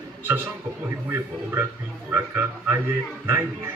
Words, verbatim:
sa Slnko pohybuje po obratníku Raka a je najvyššie